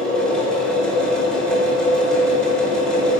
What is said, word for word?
(no speech)